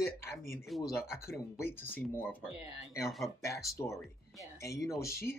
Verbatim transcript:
I mean, it was a, I couldn't wait to see more of her yeah, and her backstory. Yeah. And you know, she